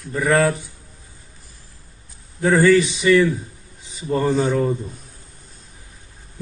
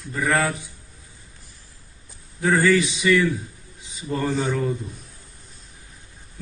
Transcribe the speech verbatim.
брат, дорогий син свого народу.